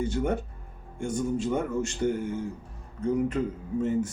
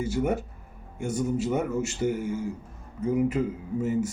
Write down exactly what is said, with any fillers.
yazılımcılar, yazılımcılar, o işte görüntü mühendisleri